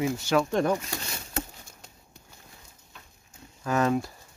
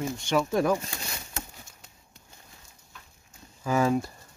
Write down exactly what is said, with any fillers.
been sheltered up, and